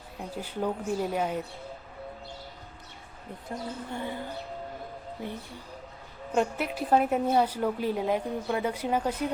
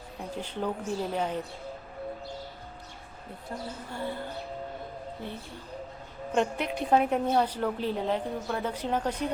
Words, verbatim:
त्यांचे श्लोक दिलेले आहेत. प्रत्येक ठिकाणी त्यांनी हा श्लोक लिहिलेला आहे की प्रदक्षिणा कशी